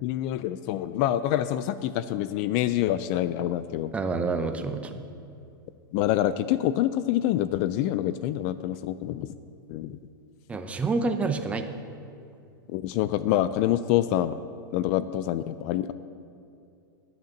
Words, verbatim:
人によるけど、そう。まあ、わかんない。そのさっき言った人別に明示はしてないんであれなんですけど。あ、まあ、まあ、もちろん、もちろん。まあ、だから結局お金稼ぎたいんだったら事業の方が一番いいんだなってのはすごく思います。うん、いや、もう資本家になるしかない。資本家、まあ、金持ち父さん、なんとか父さんにやっぱあり